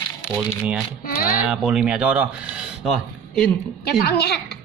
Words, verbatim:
polymer à, polymer cho rồi rồi in in,